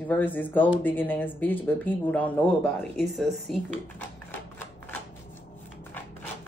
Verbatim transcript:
versus gold digging ass bitch, but people don't know about it. It's a secret.